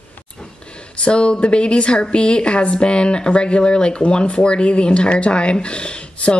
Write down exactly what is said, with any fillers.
So the baby's heartbeat has been regular, like one forty the entire time. So